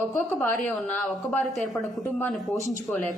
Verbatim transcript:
ఒక్కొక్క భార్య ఉన్న ఒక్క భార్యతో ఏర్పడిన కుటుంబాన్ని పోషించుకోలేక